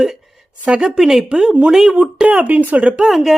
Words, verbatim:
சகப்பிணைப்பு முனைவுற்ற அப்படின்னு சொல்றப்ப அங்க